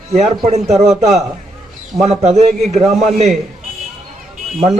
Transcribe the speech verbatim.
ఏర్పడిన తర్వాత మన పెదవేగి గ్రామాన్ని మండ